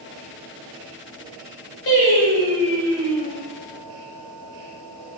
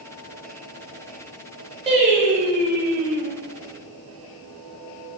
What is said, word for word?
(no speech)